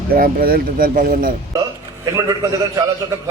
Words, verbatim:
గ్రామ ప్రజలు తదితరులు పాల్గొన్నారు.